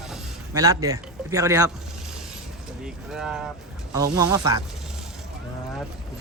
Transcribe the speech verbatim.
ไม่รัดเดี๋ยวพี่เปียกสวัสดีครับสวัสดีครับเอามองว่าฝาก